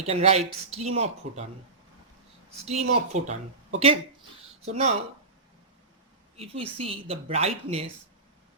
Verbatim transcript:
you can write stream of photon, stream of photon. Okay, so now if we see the brightness